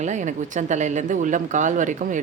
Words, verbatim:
எனக்கு உச்சந்தலையிலேருந்து உள்ளம் கால் வரைக்கும்